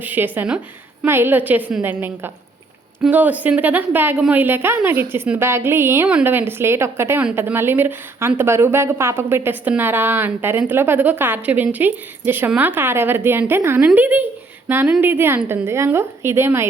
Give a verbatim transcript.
చేశాను. మా ఇల్లు వచ్చేసిందండి. ఇంకా ఇంకా వస్తుంది కదా, బ్యాగ్ మోయలేక నాకు ఇచ్చేసింది. బ్యాగ్లో ఏం ఉండవండి, స్లేట్ ఒక్కటే ఉంటుంది. మళ్ళీ మీరు అంత బరువు బ్యాగ్ పాపకు పెట్టేస్తున్నారా అంటారు. ఇంతలో పదిగో కార్ చూపించి జషమ్మ కార్ ఎవరిది అంటే నానండి ఇది నానండి ఇది అంటుంది. అంగో ఇదే మా